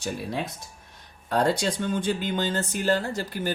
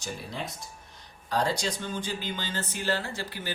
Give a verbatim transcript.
चलिए next, R H S में मुझे बी माइनस सी लाना, जबकि मेरे